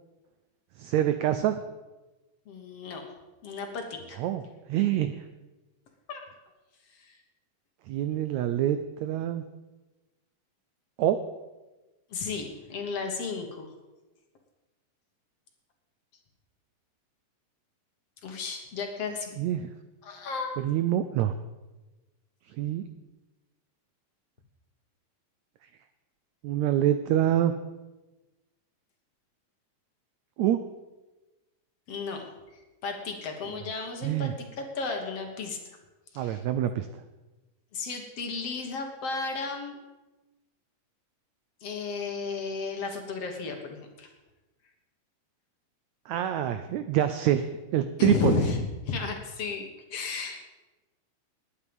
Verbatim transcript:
C de casa. No, una patita. Oh, eh. Tiene la letra O. Sí, en la cinco. Uy, ya casi. Yeah. Primo, no. Sí. Una letra U. No, patica. Como ya vamos en patica, te voy a dar una pista. A ver, dame una pista. Se utiliza para eh, la fotografía, por ejemplo. Ah, ya sé, el trípode. Sí.